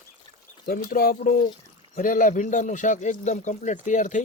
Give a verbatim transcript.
તો મિત્રો આપણું ભરેલા ભીંડાનું શાક એકદમ કમ્પ્લીટ તૈયાર થઈ